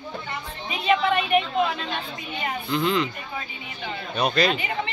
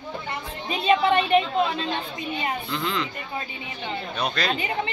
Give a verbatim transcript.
Delia Parayday po ng Las Piñas, mm-hmm. City Coordinator. Okay. Dito kami